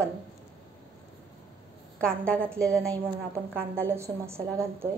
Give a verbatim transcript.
पण कांदा घातलेला नाही म्हणून आपण कांदा लसूण मसाला घालतोय.